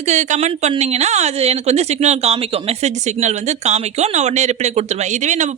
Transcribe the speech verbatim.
அதுக்கு கமெண்ட் பண்ணிங்கன்னா அது எனக்கு வந்து சிக்னல் காமிக்கும், மெசேஜ் சிக்னல் வந்து காமிக்கும். நான் உடனே ரிப்ளை கொடுத்துருவேன். இதுவே நம்ம